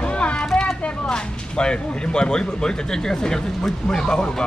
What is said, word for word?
Baik, ini boleh boleh boleh cek cek saya kata boleh boleh bawa dulu.